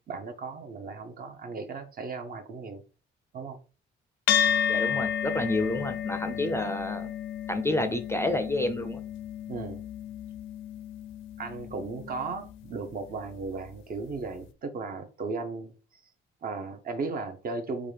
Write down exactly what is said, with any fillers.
Bạn nó có mà mình lại hông có, anh nghĩ cái đó xảy ra ở ngoài cũng nhiều, đúng hông? Dạ, đúng rồi, rất là nhiều luôn anh, mà thậm chí là thậm chí là đi kể lại với em luôn á. Ừm. Anh cũng có được một vài người bạn kiểu như vậy, tức là tụi anh, ờ, em biết là chơi chung